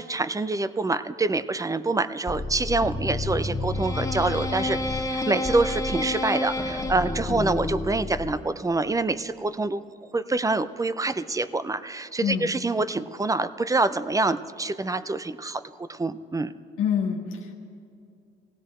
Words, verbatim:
产生这些不满，对美国产生不满的时候，期间我们也做了一些沟通和交流，但是每次都是挺失败的。呃，之后呢，我就不愿意再跟他沟通了，因为每次沟通都会非常有不愉快的结果嘛，所以对这个事情我挺苦恼的，不知道怎么样去跟他做成一个好的沟通。嗯。嗯。